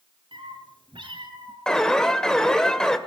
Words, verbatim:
(no speech)